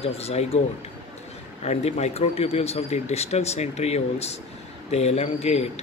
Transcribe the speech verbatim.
of zygote, and the microtubules of the distal centrioles, they elongate